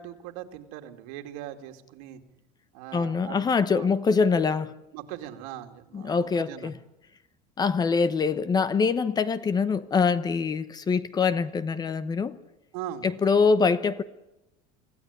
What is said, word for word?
ఇలాంటివి కూడా తింటారండి. వేడిగా చేసుకొని ఆహ్, అవునా? ఆహా! జొ మొక్కజొన్నలా? మొక్కజొన్న ఆ! ఓకే. మొక్కజొన్న. ఓకే. ఆహా! లేదు లేదు. నా నేనంతగా తినను. అది స్వీట్ కార్న్ అంటున్నారు గదా మీరు. ఆ! ఎప్పుడో బయటెప్పుడు